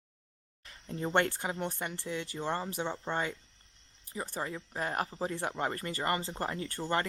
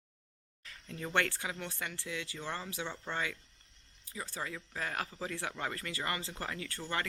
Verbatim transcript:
and your weight's kind of more centered, your arms are upright, your, sorry, your uh, upper body's upright, which means your arms in quite a neutral riding